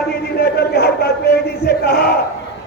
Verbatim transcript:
लेकर के हाथ बात पे से कहा